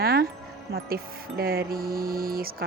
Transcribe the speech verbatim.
motif dari